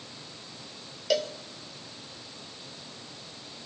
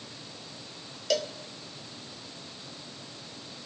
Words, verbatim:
(no speech)